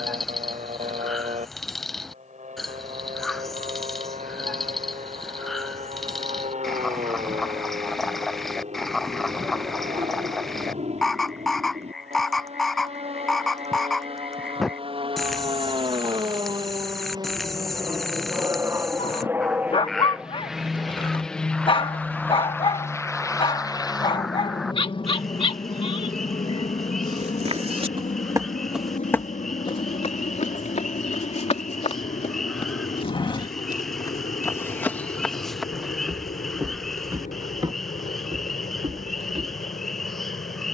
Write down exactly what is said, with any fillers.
(no speech)